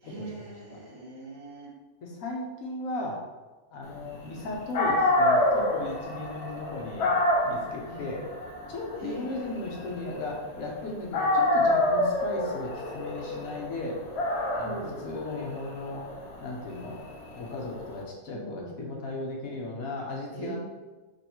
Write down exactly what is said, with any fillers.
へえ。で、最近は、あの、ミサトウキが結構一面のとこに見つけて、ちょっとインド人の人にがやってるんだけど、ちょっと若干スパイスをきつめにしないで、あの、普通の日本の、なんていうの、ご家族とかちっちゃい子が来ても対応できるような味付けなん